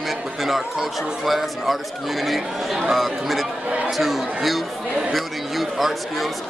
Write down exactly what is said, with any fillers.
Within our cultural class and artist community, uh, committed to youth, building youth art skills.